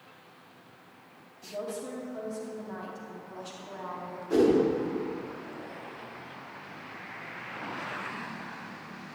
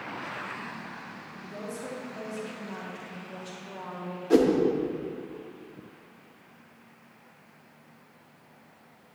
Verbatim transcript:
Ghosts were enclosed for the night in a plush corral.